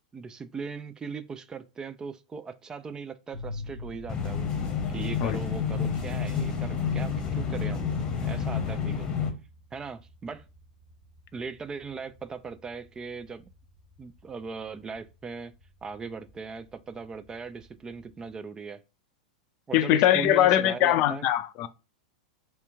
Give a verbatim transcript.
Discipline के लिए push करते हैं तो उसको अच्छा तो नहीं लगता है, फ्रस्ट्रेट हो ही जाता है वो कि ये हाँ करो वो करो, क्या है ये कर, क्या क्यों करें हम, ऐसा आता है फीलिंग, है ना। बट लेटर इन लाइफ पता पड़ता है कि जब अब लाइफ में आगे बढ़ते हैं तब पता पड़ता है डिसिप्लिन कितना जरूरी है। और ये जब पिटाई स्कूल के में जो बारे में क्या सिखाया जाता है, मानना है आपका?